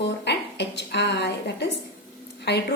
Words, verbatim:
and H I, that is hydro